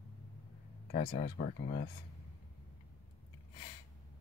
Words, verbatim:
guys I was working with.